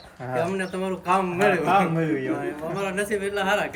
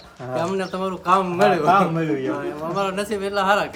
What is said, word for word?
કે અમને તમારું કામ મળ્યું કામ મળ્યું અમારા નસીબ એટલા સારા